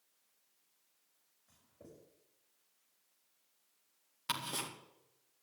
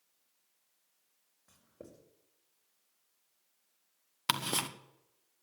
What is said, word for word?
(no speech)